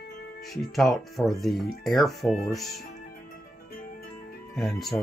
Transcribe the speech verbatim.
She taught for the Air Force, and so